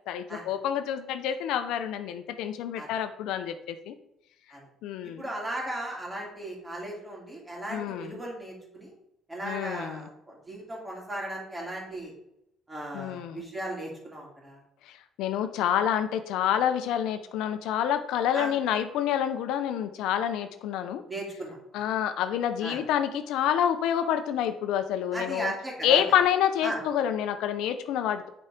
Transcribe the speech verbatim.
తనిట్లా ఆహా! కోపంగా చూసినట్టు చేసి నవ్వారు. నన్నెంత టెన్షన్ అదే. పెట్టారప్పుడు అని జెప్పేసి. అదే. హ్మ్. ఇప్పుడు అలాగా అలాంటి కాలేజీలో ఉండి ఎలాంటి హ్మ్. విలువలు నేర్చుకుని, ఎలాగా హ్మ్. జీవితం కొనసాగడానికి ఎలాంటి ఆహ్, హ్మ్. విషయాలు నేర్చుకున్నావక్కడ? నేను చాలా అంటే చాలా విషయాలు నేర్చుకున్నాను. చాలా ఆ! కళలని, నైపుణ్యాలను గూడా నేను చాలా నేర్చుకున్నాను. నేర్చుకున్నావు. ఆ! అది. అవి నా ఆ! జీవితానికి చాలా ఉపయోగపడుతున్నాయి ఇప్పుడు అసలు. అది నేను అంతే ఏ కదా మరి. పనైనా ఆ! చేసుకోగలను నేనక్కడ నేర్చుకున్న వాటితో.